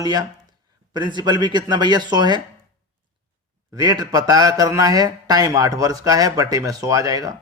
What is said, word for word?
लिया। प्रिंसिपल भी कितना भैया सौ है, रेट पता करना है, टाइम आठ वर्ष का है, बटे में सौ आ जाएगा।